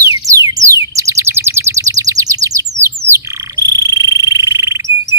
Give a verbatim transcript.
(no speech)